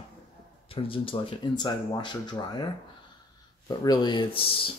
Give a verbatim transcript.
turns into like an inside washer dryer, but really it's